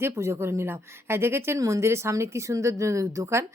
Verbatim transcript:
দিয়ে পুজো করে নিলাম। আর দেখেছেন মন্দিরের সামনে কি সুন্দর দোকান।